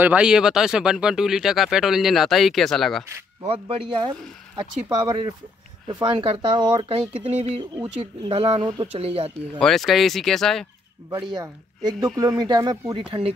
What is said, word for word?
और भाई ये बताओ इसमें वन पॉइंट टू लीटर का पेट्रोल इंजन आता है, ये कैसा लगा? बहुत बढ़िया है, अच्छी पावर रिफाइन करता है और कहीं कितनी भी ऊंची ढलान हो तो चली जाती है। और इसका एसी कैसा है? बढ़िया है, एक दो किलोमीटर में पूरी ठंडी